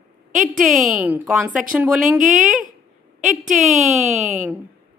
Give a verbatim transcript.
eating. कौन सा action बोलेंगे? eating.